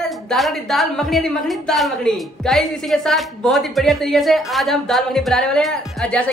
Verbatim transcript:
दाना दी दाल मखनी दी मखनी दाल मखनी। गाइस इसी के साथ बहुत ही बढ़िया तरीके से आज हम दाल मखनी बनाने वाले हैं। जैसे